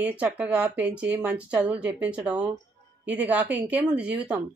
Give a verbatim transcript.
చక్కగా పెంచి మంచి చదువులు చెప్పించడం, ఇది కాక ఇంకేముంది జీవితం.